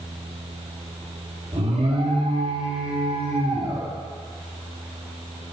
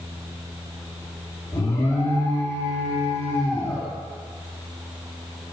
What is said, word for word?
(no speech)